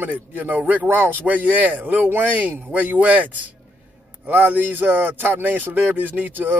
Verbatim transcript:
You know, Rick Ross, where you at? Lil Wayne, where you at? A lot of these uh, top name celebrities need to uh,